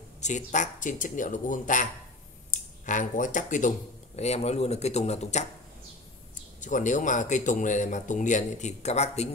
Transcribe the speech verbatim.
chế tác trên chất liệu nó của Hương Ta, hàng có chắp cây tùng. Đấy, em nói luôn là cây tùng là tùng chắp, chứ còn nếu mà cây tùng này mà tùng liền thì các bác tính